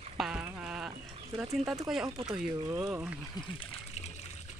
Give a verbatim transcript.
Pak, surat cinta tuh kayak apa toh yo?